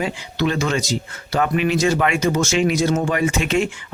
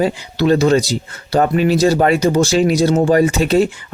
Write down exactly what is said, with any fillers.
তুলে ধরেছি। তো আপনি নিজের বাড়িতে বসেই নিজের মোবাইল থেকেই